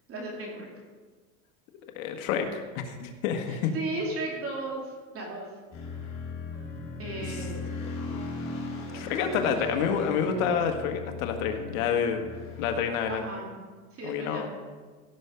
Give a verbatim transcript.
La tendré en cuenta. Eh, Shrek. Sí, Shrek dos, la dos. Eh, Shrek hasta la tres. A mí, a mí me gusta Shrek hasta la tres. Ya de la tres en adelante. ajá, sí, Como que después ya. no.